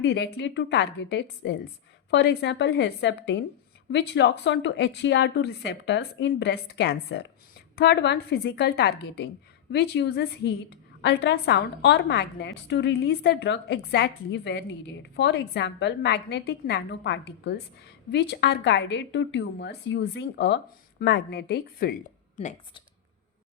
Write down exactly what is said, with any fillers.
directly to targeted cells. For example, Herceptin, which locks onto H E R two receptors in breast cancer. Third one, physical targeting, which uses heat, ultrasound or magnets to release the drug exactly where needed. For example, magnetic nanoparticles, which are guided to tumors using a magnetic field. Next.